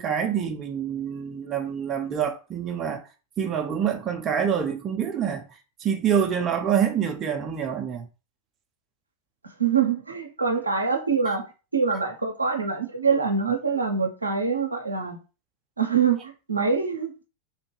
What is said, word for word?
cái thì mình làm làm được, thế nhưng mà khi mà vướng bận con cái rồi thì không biết là chi tiêu cho nó có hết nhiều tiền không nhỉ bạn nhỉ? Con cái á, khi mà khi mà bạn có con thì bạn sẽ biết là nó sẽ là một cái, gọi là, máy